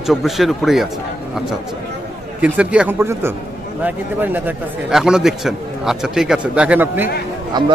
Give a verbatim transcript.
চব্বিশের উপরেই আছে। আচ্ছা আচ্ছা, কিনছেন কি এখন পর্যন্ত? না, কিনতে পারি না, এখনো দেখছেন। আচ্ছা ঠিক আছে, দেখেন আপনি। আমরা